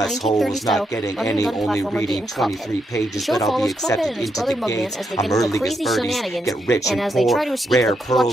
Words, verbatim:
Asshole's not getting any, only reading twenty-three pages, but I'll be accepted into the gates. I'm early as birdies, get rich and poor, rare pearls.